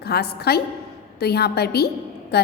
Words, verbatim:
घास खाई, तो यहाँ पर भी